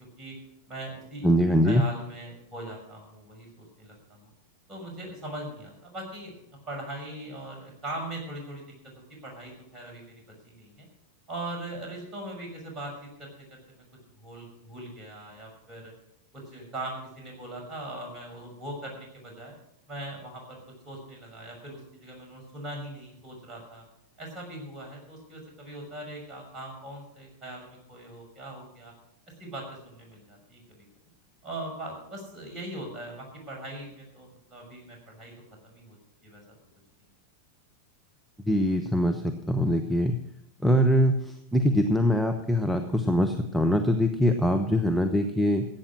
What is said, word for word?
क्योंकि मैं इसी हाँ जी, हाँ जी। ख़्याल में खो जाता हूँ, वही सोचने लगता हूँ। तो मुझे समझ नहीं आता। बाकी पढ़ाई और काम में थोड़ी-थोड़ी दिक्कत होती है, पढ़ाई तो ख़ैर अभी मेरी बची नहीं है। और रिश्तों में भी कैसे बातचीत करते-करते मैं कुछ भूल भूल गया या फिर कुछ काम किसी ने बोला था और मैं वो वो करने के बजाय मैं वहाँ पर कुछ सोचने लगा या फिर उसकी जगह मैंने सुना ही नहीं, सोच रहा था। ऐसा भी हुआ है, तो उसकी वजह से कभी होता है, अरे! क्या कहाँ कौन से ख़्याल में खोए हो, क्या हो गया? ऐसी बातें सुनने मिल जाती हैं कभी-कभी। अ, बा बस यही होता है, बाकी पढ़ाई में तो मतलब अभी मैं पढ़ाई तो खत्म ही हो चुकी है, वैसा तो कुछ नहीं है। जी, समझ सकता हूँ देखिए। और देखिए जितना मैं आपके हालात को समझ सकता हूँ ना, तो देखिए आप जो है ना देखिए